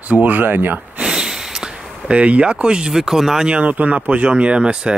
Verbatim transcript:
złożenia. Jakość wykonania no to na poziomie M S R.